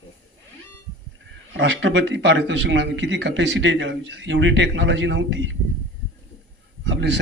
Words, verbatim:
राष्ट्रपती पारितोषिक मिळालं, किती कपॅसिटी आहे त्यावेळेची, एवढी टेक्नॉलॉजी नव्हती आपली.